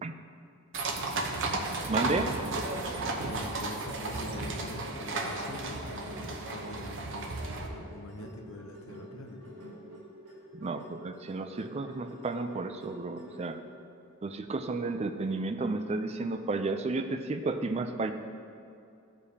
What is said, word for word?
Monday? No, porque si en los circos no te pagan por eso, bro. O sea, los circos son de entretenimiento. Me estás diciendo payaso. Yo te siento a ti más payaso.